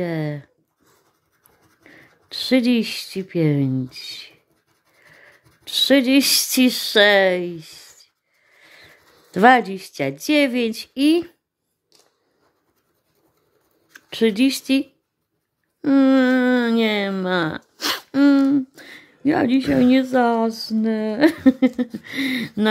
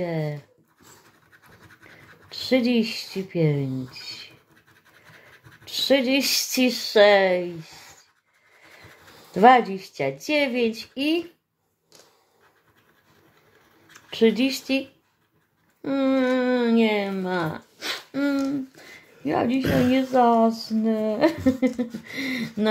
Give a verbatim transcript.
trzydzieści pięć, trzydzieści sześć, dwadzieścia dziewięć i trzydzieści. Mm, nie ma. Mm, ja dzisiaj nie zasnę. No.